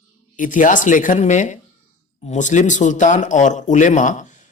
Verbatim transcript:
इतिहास लेखन में मुस्लिम सुल्तान और उलेमा